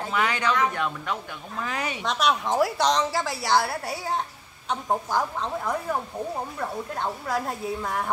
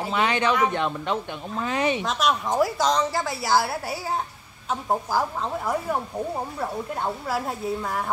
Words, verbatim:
Ông Mai đâu, bây giờ mình đâu cần ông Mai. Mà tao hỏi con chứ bây giờ đó tỷ á, ông cục ở ông ở với ông phủ ông rụi cái đầu cũng lên hay gì mà